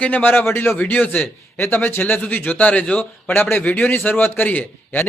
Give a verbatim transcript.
કે મારા વડીલો વિડીયો છે એ તમે છેલ્લે સુધી જોતા રહેજો. પણ આપણે વિડીયોની શરૂઆત કરીએ.